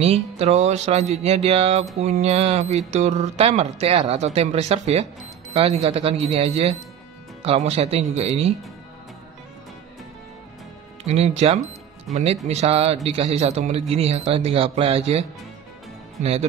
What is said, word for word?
Nih, terus selanjutnya dia punya fitur timer T R atau time reserve ya. Kalian dikatakan gini aja. Kalau mau setting juga ini. Ini jam, menit, misal dikasih satu menit gini ya, kalian tinggal play aja. Nah itu